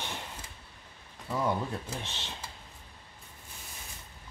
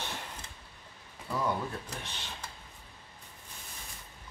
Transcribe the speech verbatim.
Oh, look at this.